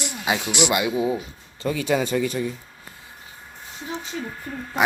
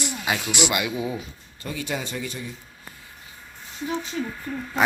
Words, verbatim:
아니 그거 말고 저기 있잖아 저기 저기. 수작 십오 킬로미터.